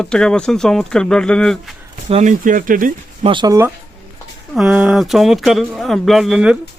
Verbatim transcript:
টাকা পাচ্ছেন চমৎকার ব্লাড লাইনের রানিং পেয়ার টেডি মাশাআল্লাহ, চমৎকার ব্লাড লাইনের